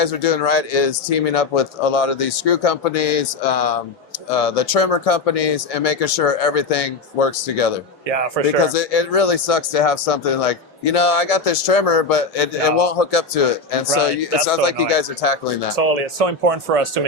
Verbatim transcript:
guys are doing right is teaming up with a lot of these screw companies, um, uh, the trimmer companies, and making sure everything works together. Yeah, for because sure. Because it, it really sucks to have something like, you know, I got this trimmer, but it, yeah. it won't hook up to it. And right. so you, it sounds so like annoying. You guys are tackling that. Totally. It's so important for us to make